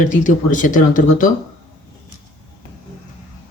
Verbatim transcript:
তৃতীয় পরিচ্ছেদের অন্তর্গত